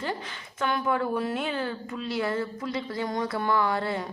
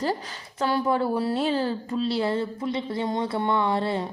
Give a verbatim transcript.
சமன்பாடு ஒன்றில் புள்ளி அது புள்ளி இருக்கிறது மூணு கம்மா ஆறு